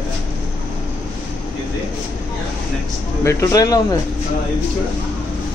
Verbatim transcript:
metro ట్రైన్లో ఉంది ఇది చూడ